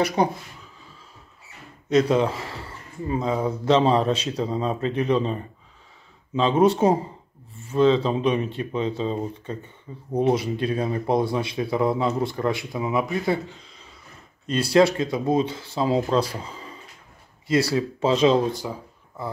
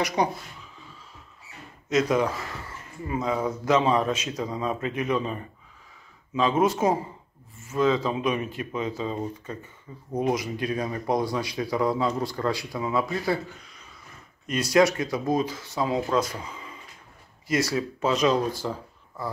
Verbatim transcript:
Это дома рассчитаны на определенную нагрузку. В этом доме типа это вот как уложены деревянные полы, значит эта нагрузка рассчитана на плиты. И стяжка это будет самого простого. Если пожаловаться